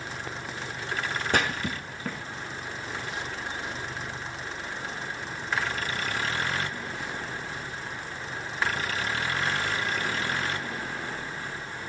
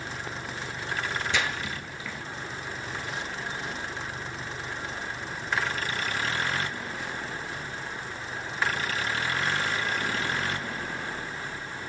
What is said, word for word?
(no speech)